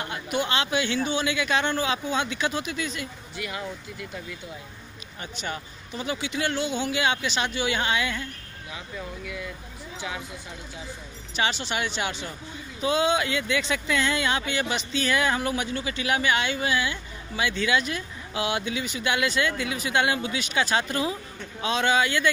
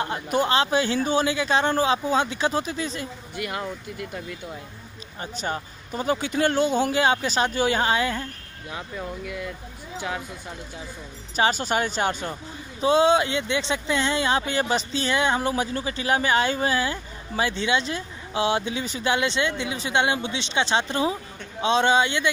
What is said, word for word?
तो आप हिंदू होने के कारण आपको वहाँ दिक्कत होती थी इसे? जी हाँ होती थी, तभी तो आए। अच्छा, तो मतलब कितने लोग होंगे आपके साथ जो यहाँ आए हैं? यहाँ पे होंगे चार सौ साढ़े चार सौ चार सौ साढ़े चार सौ। तो ये देख सकते हैं यहाँ पे ये बस्ती है। हम लोग मजनू के टीला में आए हुए हैं। मैं धीरज दिल्ली विश्वविद्यालय से दिल्ली विश्वविद्यालय में बुद्धिस्ट का छात्र हूँ। और ये